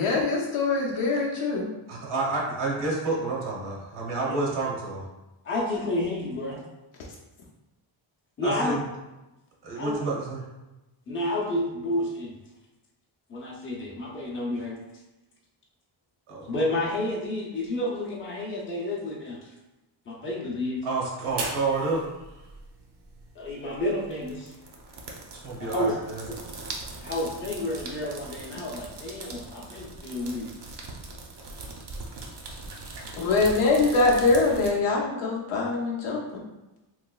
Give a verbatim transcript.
Yeah, his story is very true. I I, I guess fuck what I'm talking about. I mean, I was talking to him. I just couldn't hear you, bro. No, I said, what you about to say? No, I was just bullshit when I said that. My face don't be hurt. Oh. But my hands, if you ever look at my hands, they look like them. My fingers is. Oh, oh, scarred up. I eat my middle fingers. It's gonna be alright, man. I was fingering the girl one day and I was like, damn, my fingers feel weird. Well, then you got Daryl there. Y'all can go find him and jump him.